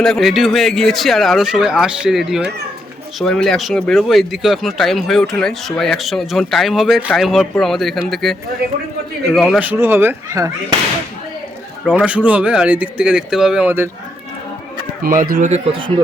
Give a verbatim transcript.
Ready হয়ে গিয়েছি আর আরও সবাই আসছে রেডি হয়ে, সবাই মিলে একসঙ্গে বেরোবো। এই দিকেও এখনও টাইম হয়ে ওঠে নাই, সবাই একসঙ্গে যখন টাইম হবে, টাইম হওয়ার পর আমাদের এখান থেকে রওনা শুরু হবে। হ্যাঁ, রওনা শুরু হবে। আর এই দিক থেকে দেখতে পাবে আমাদের মা দুর্গাকে কত সুন্দর